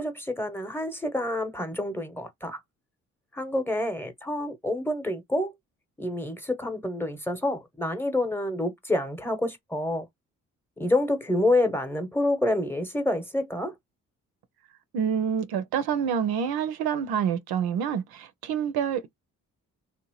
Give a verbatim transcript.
수업 시간은 한 시간 반 정도인 것 같아. 한국에 처음 온 분도 있고 이미 익숙한 분도 있어서 난이도는 높지 않게 하고 싶어. 이 정도 규모에 맞는 프로그램 예시가 있을까? 음, 십오 명의 한 시간 반 일정이면 팀별